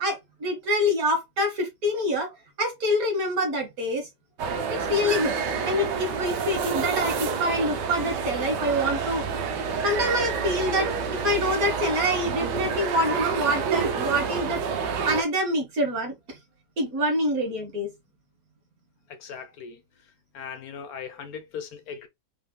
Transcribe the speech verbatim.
I literally after fifteen years, I still remember that taste. It's really good. I mean, if if, if that I, if I look for that seller, if I want to, sometimes I feel that if I know that seller, I definitely want to know what the what is the another mixed one, one ingredient is. Exactly. And you know, I one hundred percent agree